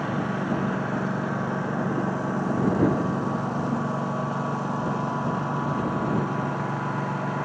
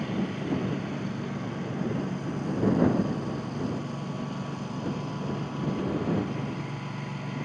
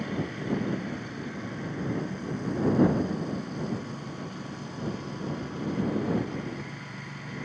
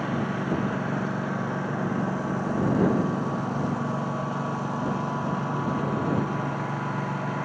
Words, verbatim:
(no speech)